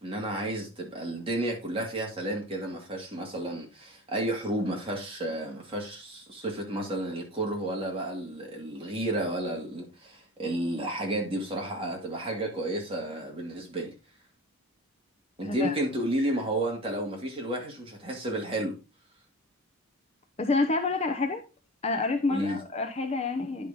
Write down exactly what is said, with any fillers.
إن أنا عايز تبقى الدنيا كلّها فيها سلام كده، ما فيهاش مثلًا أي حروب، ما فيهاش ما فيهاش صفة مثلًا الكره ولا بقى ال الغيرة ولا ال الحاجات دي بصراحة هتبقى حاجة كويسة بالنسبة لي. أنتِ تمام. يمكن تقولي لي ما هو أنت لو ما فيش الوِحِش مش هتحس بالحلو. بس أنا تعرف أقول لك على حاجة؟ أنا قريت مرّة قولي لي. حاجة يعني